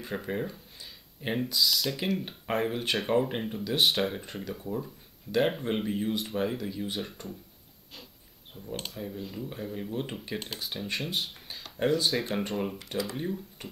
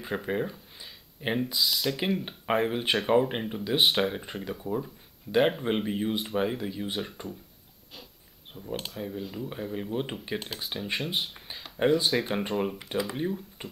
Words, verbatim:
prepare. And second, I will check out into this directory the code that will be used by the user too. So what I will do, I will go to git extensions. I will say control W to